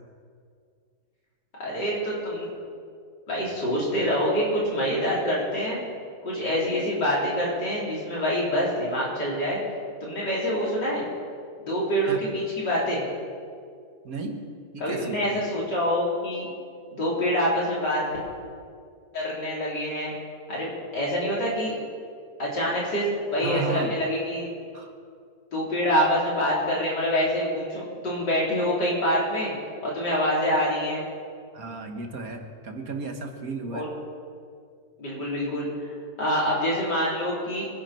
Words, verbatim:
अरे तो तुम भाई सोचते रहोगे, कुछ मजेदार करते हैं, कुछ ऐसी ऐसी बातें करते हैं जिसमें भाई बस दिमाग चल जाए। तुमने वैसे वो सुना है, दो पेड़ों क्या? के बीच की बातें? नहीं, ये कभी कैसी तुमने बात है? ऐसा सोचा हो कि दो पेड़ आपस में बात करने लगे हैं? अरे ऐसा नहीं होता कि अचानक से भाई हाँ ऐसे हाँ। लगने लगे कि दो पेड़ आपस में बात कर रहे हैं, मतलब ऐसे गुमसुम तुम बैठे हो कहीं पार्क में और तुम्हें आवाजें आ रही हैं। हाँ, ये तो है। कभी कभी ऐसा फील हुआ है। और बिल्कुल बिल्कुल। आ, अब जैसे मान लो कि